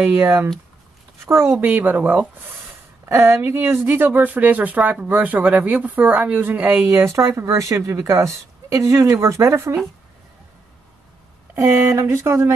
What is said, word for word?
a um, squirrel will be, but oh well. Um, you can use a detail brush for this, or striper brush, or whatever you prefer. I'm using a uh, striper brush simply because it usually works better for me. And I'm just going to make